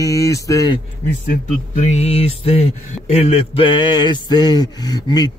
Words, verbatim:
Triste, mi sento triste e le feste mi